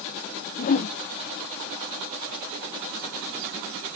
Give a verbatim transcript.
(no speech)